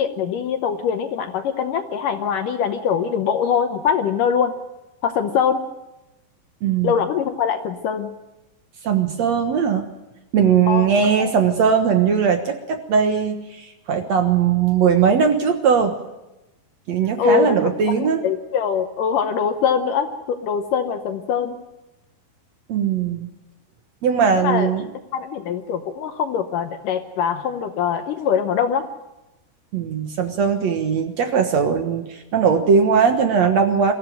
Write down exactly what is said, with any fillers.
để đi tàu thuyền ấy thì bạn có thể cân nhắc cái Hải Hòa đi là đi kiểu đi đường bộ thôi, một phát là đến nơi luôn. Hoặc Sầm Sơn, Ừ. lâu lắm rồi không quay lại Sầm Sơn. Sầm Sơn á hả? Mình Có. nghe Sầm Sơn hình như là chắc cách đây phải tầm mười mấy năm trước cơ. Chị nhớ khá là Ừ, nổi tiếng á. đến kiểu ừ, hoặc là Đồ Sơn nữa, Đồ Sơn và Sầm Sơn. Ừ. Nhưng Nhưng mà mà hai bãi biển đấy kiểu cũng không được ờ, đẹp và không được ờ, ít người đâu, nó đông lắm. ừ, Sầm Sơn thì chắc là sự nó nổi tiếng quá cho nên là đông quá